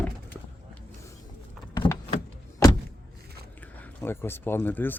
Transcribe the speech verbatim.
Легкосплавний диск.